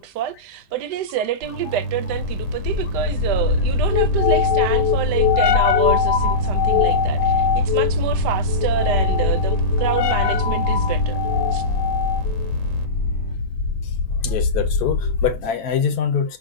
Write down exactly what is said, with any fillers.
fall, but it is relatively better than Tirupati because uh, you don't have to like stand for like ten hours or something like that. It's much more faster and uh, the crowd management is better. Yes, that's true. But I, I just want to